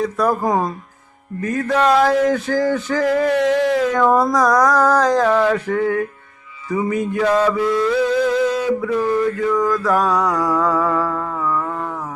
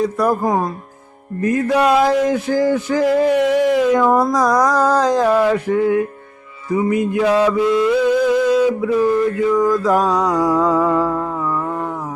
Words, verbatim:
তখন বিদায় শেষে অনায়াসে তুমি যাবে ব্রজধাম।